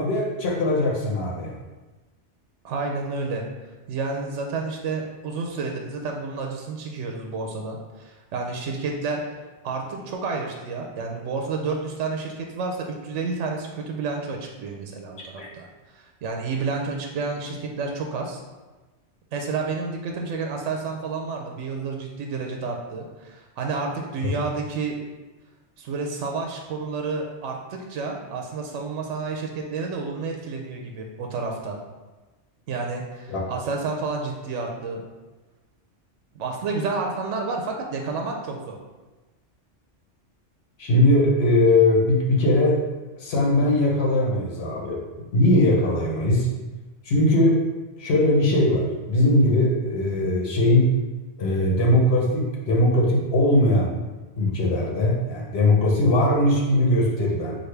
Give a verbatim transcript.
Ve çakılacaksın abi. Aynen öyle. Yani zaten işte uzun süredir zaten bunun acısını çekiyoruz borsadan. Yani şirketler artık çok ayrıştı ya. Yani borsada dört yüz tane şirket varsa üç yüz elli tanesi kötü bilanço açıklıyor mesela o tarafta. Yani iyi bilanço açıklayan şirketler çok az. Mesela benim dikkatimi çeken Aselsan falan vardı. Bir yıldır ciddi derecede arttı. Hani artık dünyadaki böyle savaş konuları arttıkça aslında savunma sanayi şirketleri de olumlu etkileniyor gibi o tarafta. Yani Ya, Aselsan falan ciddi arttı. Aslında güzel artanlar var fakat yakalamak çok zor. Şimdi e, bir, bir kere sen ben yakalayamayız abi. Niye yakalayamayız? Çünkü şöyle bir şey var. Bizim gibi e, şeyin e, demokratik demokratik olmayan ülkelerde yani demokrasi varmış gibi gösterilen